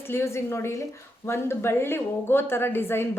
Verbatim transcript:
ಸ್ಲೀವ್ಸಿಗೆ ನೋಡಿ ಇಲ್ಲಿ ಒಂದು ಬಳ್ಳಿ ಹೋಗೋ ಥರ ಡಿಸೈನ್